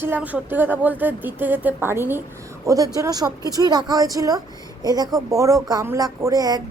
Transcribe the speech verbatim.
ছিলাম সত্যি কথা বলতে দিতে যেতে পারিনি, ওদের জন্য সব কিছুই রাখা হয়েছিল। এই দেখো বড় গামলা করে এক